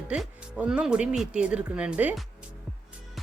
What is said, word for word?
ഒന്നും കൂടി ബീറ്റ് ചെയ്തെടുക്കുന്നുണ്ട്.